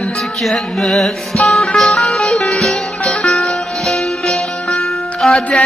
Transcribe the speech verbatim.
tükenmez. Kader